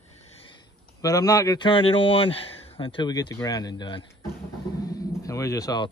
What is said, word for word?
But I'm not going to turn it on until we get the grounding done. And we're just all